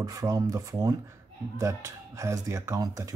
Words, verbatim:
from the phone that has the account that you